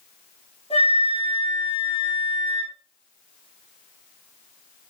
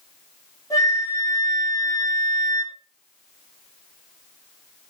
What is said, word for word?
(no speech)